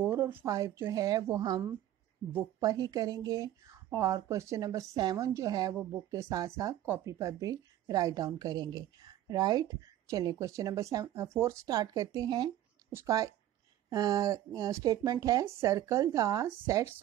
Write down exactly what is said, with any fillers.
Four और five जो है वो हम बुक पर ही करेंगे और क्वेश्चन नंबर सेवन जो है वो बुक के साथ साथ कॉपी पर भी राइट डाउन करेंगे। राइट, चलिए question number seven four start करते हैं। उसका स्टेटमेंट uh, है सर्कल द सेट्स